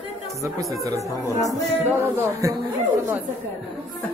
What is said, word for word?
Записується розговор. Да, да, да, можемо продати.